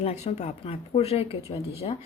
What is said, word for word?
l'action par rapport à un projet que tu as déjà.